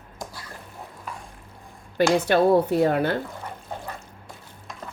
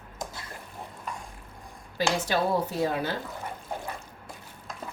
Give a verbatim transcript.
അപ്പോൾ ഇനി stove off ചെയ്യുകയാണ്.